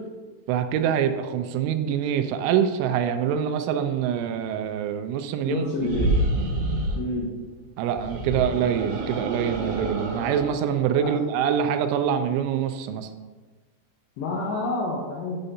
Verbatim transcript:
فكده هيبقى خمسمية جنيه في ألف، هيعملوا لنا مثلا آه، نص مليون. نص مليون. مم. آه، لا كده قليل، كده قليل من الرجل. انا عايز مثلا من الرجل اقل حاجه اطلع مليون ونص مثلا. ما اه